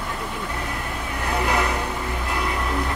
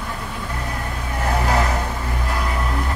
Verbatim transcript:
(no speech)